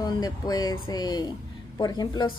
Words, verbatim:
donde pues, eh, por ejemplo,